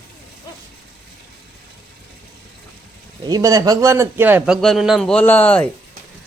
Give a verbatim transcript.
એ બધા ભગવાન જ કહેવાય, ભગવાનનું નામ બોલાય